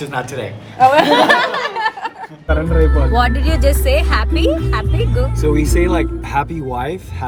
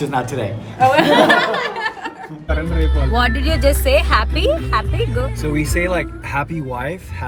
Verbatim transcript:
Not today. What did you just say? Happy? Happy? Go. So we say like happy wife.